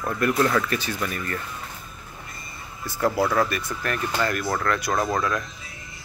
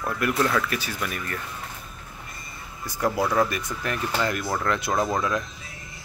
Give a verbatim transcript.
और बिल्कुल हट के चीज़ बनी हुई है। इसका बॉर्डर आप देख सकते हैं कितना हैवी बॉर्डर है, चौड़ा बॉर्डर है।